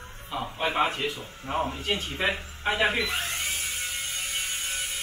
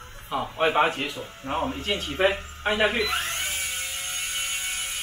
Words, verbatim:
好，我也把它解锁，然后我们一键起飞，按下去。